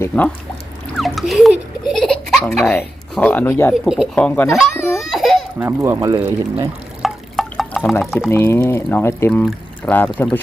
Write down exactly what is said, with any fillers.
เด็กเนาะต้องได้ขออนุญาตผู้ปกครองก่อนนะน้ำรั่วมาเลยเห็นไหมสำหรับคลิปนี้น้องไอติมลาไปเพื่อนผู้ชม